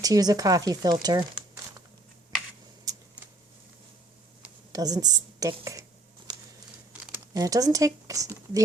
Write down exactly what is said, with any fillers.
to use a coffee filter. Doesn't stick. And it doesn't take the